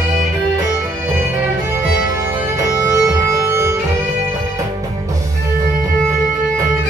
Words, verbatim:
(no speech)